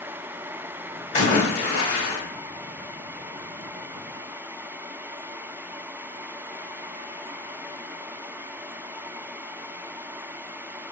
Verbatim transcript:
(no speech)